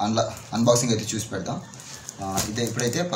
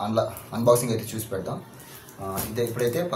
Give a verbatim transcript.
అన్లా unboxing అయితే చూసి పెడతాం. ఇదే ఇప్పుడైతే